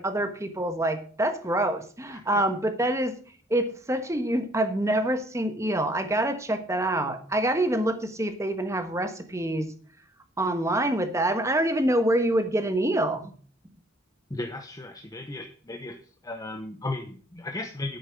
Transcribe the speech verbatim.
other people's like, that's gross. Um, but that is, it's such a, I've never seen eel. I got to check that out. I got to even look to see if they even have recipes online with that. I don't even know where you would get an eel. Yeah, that's true, actually. Maybe, it, maybe it's, um, I mean, I guess maybe